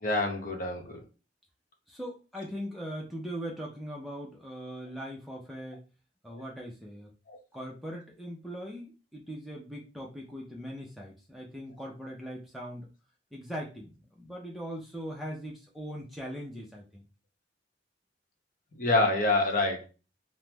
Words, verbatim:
Yeah, I'm good. I'm good. So I think uh, today we're talking about uh, life of a uh, what I say a corporate employee. It is a big topic with many sides. I think corporate life sound exciting, but it also has its own challenges. I think. Yeah, yeah, right.